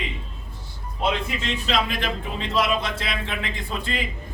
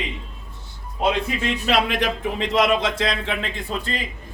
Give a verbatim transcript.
और इसी बीच में हमने जब उम्मीदवारों का चयन करने की सोची